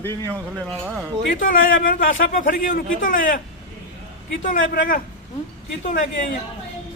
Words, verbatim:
ਦੀ ਨਹੀਂ ਹੌਸਲੇ ਨਾਲ ਕਿਤੋਂ ਲੈ ਆ ਮੈਨੂੰ ਦੱਸ ਆਪਾਂ ਫੜ ਗਏ ਉਹਨੂੰ ਕਿਤੋਂ ਲੈ ਆ ਕਿਤੋਂ ਲੈ ਬਰੇਗਾ ਕਿਤੋਂ ਲੈ ਕੇ ਆਈ ਆ